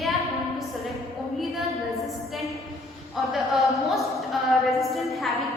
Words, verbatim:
they are going to select only the resistant or the uh, most uh, resistant having